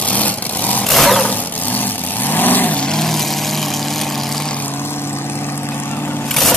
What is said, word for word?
(no speech)